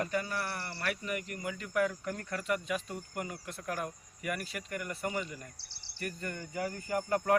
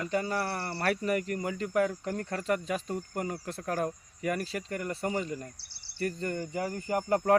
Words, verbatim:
त्यांना माहीत नाही की मल्टीप्लायर कमी खर्चात जास्त उत्पन्न कसं काढावं हे अनेक शेतकऱ्याला समजलं नाही. ते ज्या दिवशी आपला प्लॉट